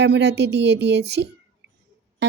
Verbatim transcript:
ক্যামেরাতে দিয়ে দিয়েছি।